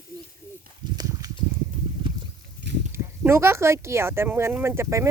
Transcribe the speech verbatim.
หนูก็เคยเกี่ยวแต่เหมือนมันจะไปไม่